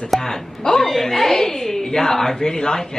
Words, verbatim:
Satan. Oh, hey! Yeah, I really like it.